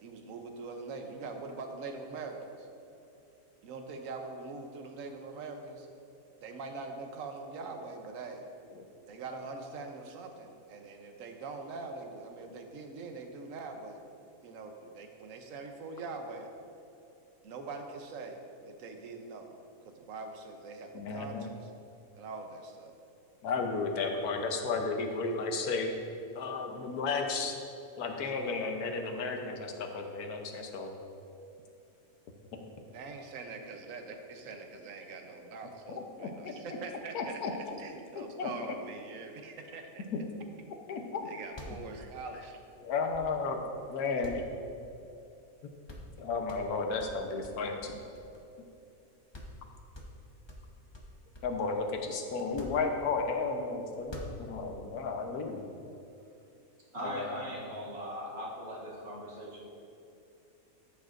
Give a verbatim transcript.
He was moving through other nations. You got, what about the Native Americans? You don't think Yahweh would move through the Native Americans? They might not even call them Yahweh, but hey, they got an understanding of something. And, and if they don't now, they, I mean, if they didn't then, they do now. But, you know, they, when they stand before Yahweh, nobody can say that they didn't know. Because the Bible says they have a conscience and all that stuff. I agree with that part. That's why the Hebrew like say, uh, the blacks, Latinos, and the Native Americans and stuff like that. You know what I'm saying? So, they ain't saying that because that, they saying that because they ain't got no knowledge. Don't start with me, you hear me? They got poor knowledge. Oh, man. Oh, my Lord, that stuff is funny too. That boy, look at your skin. You white boy, hell, oh, wow, I mean. I, I ain't gonna lie, I feel like this conversation